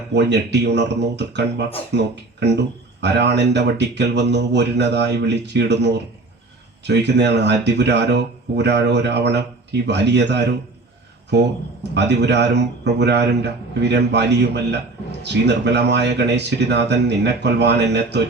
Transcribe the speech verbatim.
അപ്പോൾ ഞെട്ടി ഉണർന്നു. തൃക്കൺ നോക്കി കണ്ടു. ആരാണെൻ്റെ വട്ടിക്കൽ വന്നു പോരുന്നതായി വിളിച്ചിടുന്നു. ചോദിക്കുന്നതാണ്, അതിപുരാരോ പുരാരോ രാവണ ഈ ബാലിയതാരോ? ഓ അതിപുരാരും പ്രപുരാരും വീരൻ ബാലിയുമല്ല. ശ്രീ നിർമ്മലമായ ഗണേശ്വരിനാഥൻ നിന്നെ കൊൽവാൻ എന്നെ